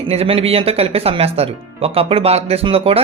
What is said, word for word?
నిజమైన బియ్యంతో కలిపేసి అమ్మేస్తారు. ఒకప్పుడు భారతదేశంలో కూడా